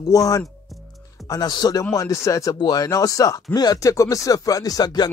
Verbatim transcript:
go on. And I saw the man decide to boy, now sir, me I take up myself from this gang.